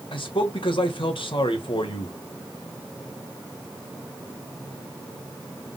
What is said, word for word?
I spoke because I felt sorry for you.